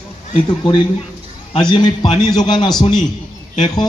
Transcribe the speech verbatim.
এইটো কৰিলোঁ। আজি আমি পানী যোগান আঁচনি এশ